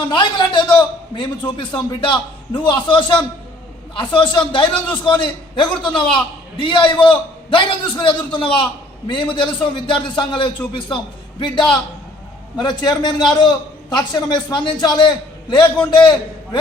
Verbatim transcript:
నాయకులు అంటే ఏదో మేము చూపిస్తాం బిడ్డ. నువ్వు అసోసియేషన్ అసోసియేషన్ ధైర్యం చూసుకొని ఎగురుతున్నావా, డిఐఓ ధైర్యం చూసుకొని ఎదురుతున్నావా, మేము తెలుసు విద్యార్థి సంఘాలు చూపిస్తాం బిడ్డ. మరి చైర్మన్ గారు తక్షణమే స్పందించాలి, లేకుంటే